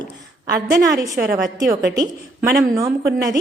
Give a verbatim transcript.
అర్ధనారీశ్వర వత్తి ఒకటి మనం నోముకున్నది